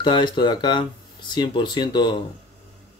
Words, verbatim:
Está esto de acá, cien por ciento